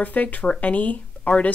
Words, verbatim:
perfect for any artist